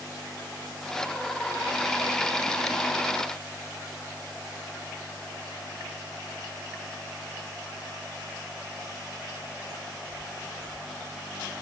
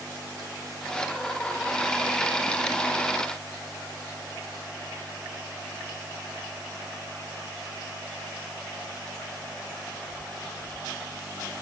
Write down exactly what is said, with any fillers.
(no speech)